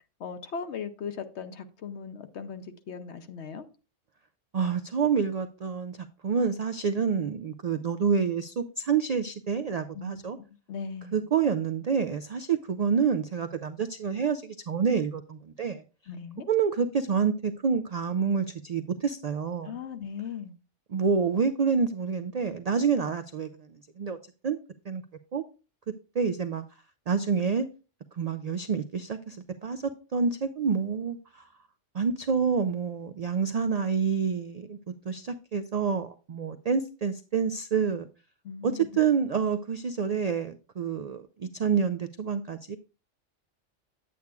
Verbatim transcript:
어 처음 읽으셨던 작품은 어떤 건지 기억나시나요? 아 처음 읽었던 작품은 사실은 그 노르웨이의 숲 상실 시대라고도 하죠. 음 네. 그거였는데 사실 그거는 제가 그 남자 친구랑 헤어지기 전에 읽었던 건데 네. 그거는 그렇게 저한테 큰 감흥을 주지 못했어요. 아 네. 뭐 왜 그랬는지 모르겠는데 나중에는 알았죠, 왜 그랬는지. 근데 어쨌든 그때는 그랬고 그때 이제 막 나중에 그 막 열심히 읽기 시작했을 때 빠졌던 책은 뭐 많죠. 뭐 양사나이부터 시작해서 뭐 댄스 댄스 댄스 음. 어쨌든 어 그 시절에 그 이천 년대 초반까지